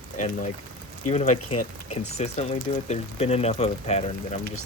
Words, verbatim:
and like even if I can't consistently do it, there's been enough of a pattern that I'm just